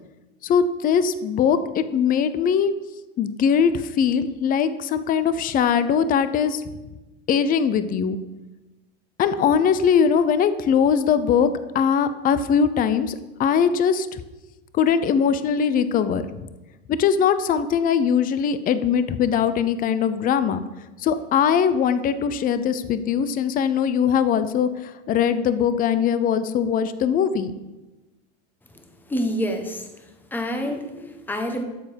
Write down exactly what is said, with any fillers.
So this book, it made me guilt feel like some kind of shadow that is aging with you. And honestly, you know, when I closed the book uh, a few times, I just couldn't emotionally recover, which is not something I usually admit without any kind of drama. So I wanted to share this with you since I know you have also read the book and you have also watched the movie. Yes, and I